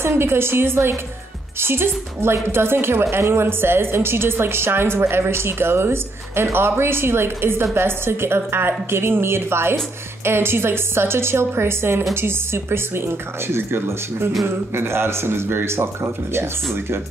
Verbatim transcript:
because she's like, she just like doesn't care what anyone says, and she just like shines wherever she goes. And Aubrey, she like is the best to get, of, at giving me advice, and she's like such a chill person, and she's super sweet and kind. She's a good listener. Mm-hmm. And Addison is very self-confident. Yes. She's really good.